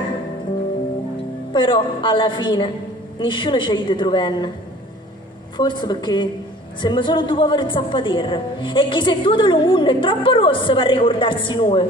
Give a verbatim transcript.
Però alla fine nessuno ci ti trovenne. Forse perché siamo solo due poveri zappatieri e che se tutto il mondo è troppo rosso per ricordarsi noi.